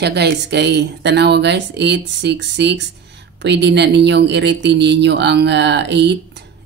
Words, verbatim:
Kaya guys, kay tanawa guys, eight, six, six. Pwede na ninyong i-retain ninyo ang uh, eight.